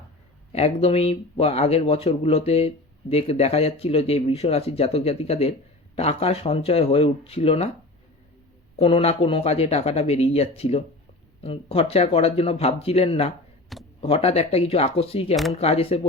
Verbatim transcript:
একদমই আগের বছরগুলোতে দেখা যাচ্ছিল যে বৃষ রাশির জাতক জাতিকাদের টাকা সঞ্চয় হয়ে উঠছিল না, কোনো না কোনো কাজে টাকাটা বেরিয়ে যাচ্ছিল, খরচা করার জন্য ভাবছিলেন না, হঠাৎ একটা কিছু আকস্মিক এমন কাজ এসে